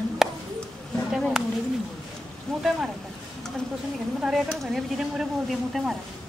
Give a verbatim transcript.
मुँह मेरे मुड़े भी नहीं मुँह मारा कर कुछ नहीं करना मैं तारे आकर मैंने भी जिन्हें मुझे बोल दिया मुँह मारा